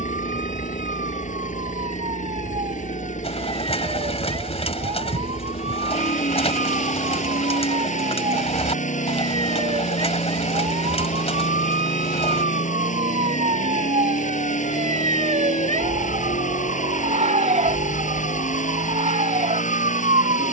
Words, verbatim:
(no speech)